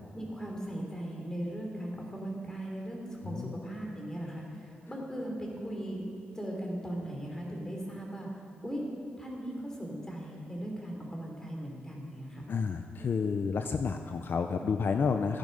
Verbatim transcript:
มีความใส่ใจในเรื่องการออกกำลังกายในเรื่องของสุขภาพอย่างเงี้ยเหรอคะบังเอิญไปคุยเจอกันตอนไหนอะคะถึงได้ทราบว่าอุ๊ยท่านนี้เขาสนใจในเรื่องการออกกำลังกายเหมือนกันเนี่ยค่ะอ่าคือลักษณะของเขาครับดูภายนอกนะ